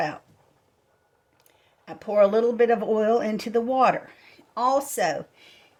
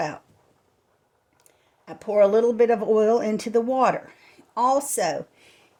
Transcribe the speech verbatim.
out. I pour a little bit of oil into the water. Also,